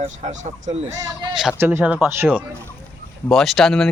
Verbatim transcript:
সাতচল্লিশ হাজার পাঁচশো। বয়সটা আনুমানিক